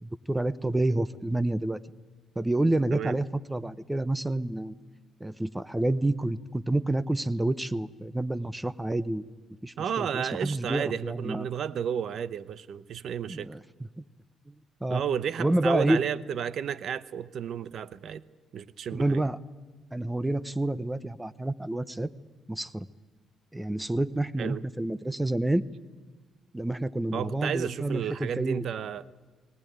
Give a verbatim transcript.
دكتور علاج طبيعي، هو في المانيا دلوقتي. فبيقول لي انا جات عليا تمام. فتره بعد كده مثلا آه، في الف- الحاجات دي كنت كنت ممكن اكل سندوتش جنب المشرحه عادي ومفيش مشكله خلاص، اه محدش قشطة عادي، بيعرف احنا كنا يعني. بنتغدى جوه عادي يا باشا، مفيش اي مشاكل. اه، اه. والريحة المهم بقى بتتعود عليها، ايه، بتبقى كأنك قاعد في أوضة النوم بتاعتك عادي، مش بتشم المهم حاجة. بقى انا هوري لك صوره دلوقتي هبعتها لك على الواتساب، مسخره. يعني صورتنا احنا حلو. واحنا في المدرسه زمان، لما احنا كنا اه، مع كنت بعض عايز اشوف وطلعنا الحته الحاجات دي. انت الفيوم.